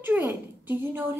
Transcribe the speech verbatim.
hundred. Do you know